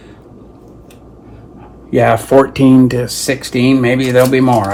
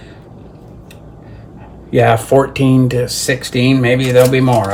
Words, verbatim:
Yeah, fourteen to sixteen, maybe there'll be more.